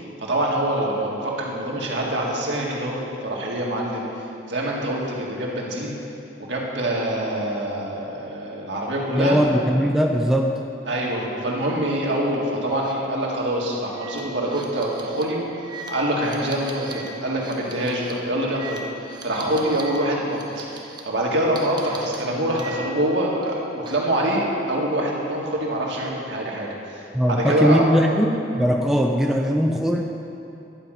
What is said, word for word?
فطبعًا هو لمّا فكّر إن الموضوع مش هيعدّي على الساهل كده أهو، فراح إيه يا معلم، زي ما أنت قُلت كده جاب بنزين وجاب العربية كلّها. نار والكلام ده، بالضبط. أيوه، فالمهم إيه، أول فطبعًا إيه، قال لك خلاص راح ماسك له باراجوتا وخولي، قال له: "كان عاوزها دلوقتي." قال لك: "ما بديهاش." طب يالّا بينا ناخدها. فراح خولي أول واحد نَط، فبعد كده لمّا نَط راح استلموه راح دخلوه جوّه واتلمّوا عليه، أول واحد منهم خولي ما عرفش منّه أي حاجة حاجة. آه، بعد كده فاكر مين راح لحقه؟ بركات، جه راح جاب لهم خول